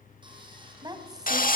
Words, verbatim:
That's so